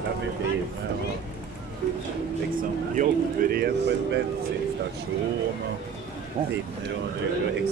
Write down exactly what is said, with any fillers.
Det blir fint. Ja. Liksom jobber i en bensinstasjon og finner og driver og